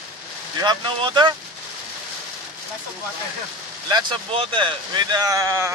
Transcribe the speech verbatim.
You have no water? Lots of water. Lots of water with uh